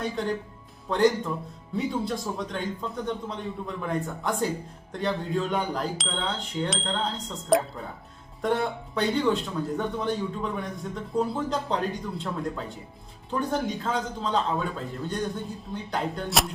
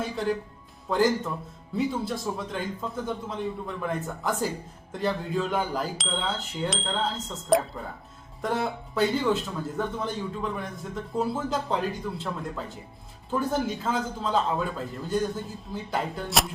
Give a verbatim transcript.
नाही करेपर्यंत मी तुमच्या सोबत राहील. फक्त जर तुम्हाला यूट्यूबर बनायचं असेल तर या व्हिडिओला लाईक करा, शेअर करा आणि सबस्क्राईब करा. तर पहिली गोष्ट म्हणजे जर तुम्हाला यूट्यूबर बनायचं असेल तर कोणकोणत्या क्वालिटी तुमच्यामध्ये पाहिजे. थोडंसं लिखाणाचं तुम्हाला आवड पाहिजे, म्हणजे जसं की तुम्ही टायटल